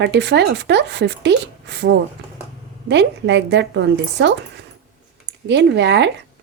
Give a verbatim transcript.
forty-five after fifty-four. Then like that only. So again we add